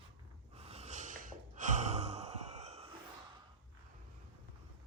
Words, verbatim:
(no speech)